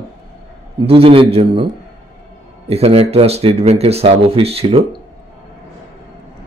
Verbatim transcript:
দুদিনের জন্য। এখানে একটা স্টেট ব্যাংকের সাব অফিস ছিল।